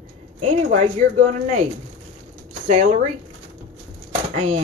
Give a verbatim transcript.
Anyway, you're going to need celery and